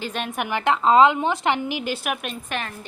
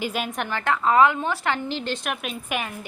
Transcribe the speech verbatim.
Designs అన్నమాట. Almost అన్ని digital ప్రింట్సే అండి.